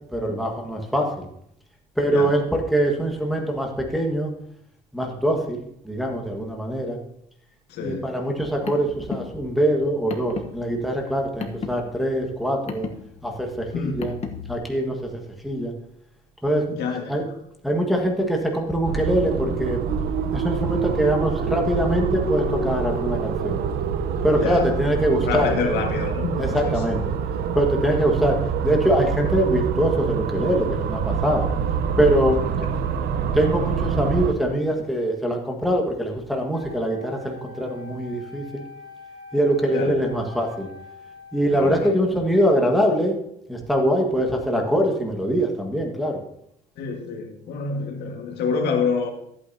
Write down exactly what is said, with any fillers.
pero el bajo no es fácil. Pero es porque es un instrumento más pequeño, más dócil, digamos, de alguna manera. Sí. Y para muchos acordes usas un dedo o dos. En la guitarra, claro, tienes que usar tres, cuatro, hacer cejilla. Aquí no se hace cejilla. Entonces, ya. Hay, hay mucha gente que se compra un ukelele porque es un instrumento que, digamos, rápidamente puedes tocar alguna canción. Pero claro, te tiene que gustar. Rápido, rápido, ¿no? Exactamente. Pero te tiene que gustar. De hecho, hay gente virtuosos del ukelele, que es una pasada. Pero tengo muchos amigos y amigas que se lo han comprado porque les gusta la música. La guitarra se la encontraron muy difícil y el ukelele les es más fácil. Y la verdad es que tiene un sonido agradable, está guay, puedes hacer acordes y melodías también, claro. Sí, sí. Bueno, seguro que alguno